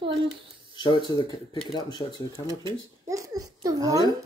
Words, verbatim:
one. Show it to the, pick it up and show it to the camera, please. This is the one.